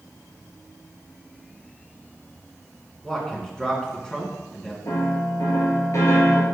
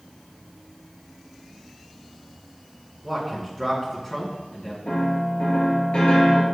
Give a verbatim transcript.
Watkins dropped the trump and then